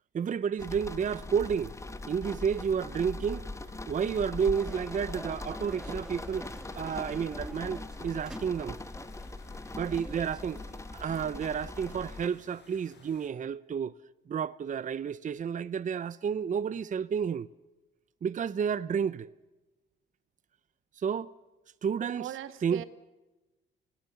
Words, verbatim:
Everybody is doing, they are scolding. In this age you are drinking, why you are doing is like that. The auto rickshaw people, uh, I mean that man is asking them, but he, they are asking, uh, they are asking for help, sir, please give me a help to drop to the railway station, like that they are asking. Nobody is helping him because they are drinked. So All students are scared. think,